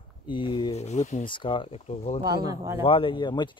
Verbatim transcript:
і Липнінська, як то, Валентина, Валя, Валя є. Ми тільки